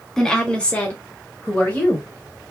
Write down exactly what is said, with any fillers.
Then Agnes said, "Who are you?"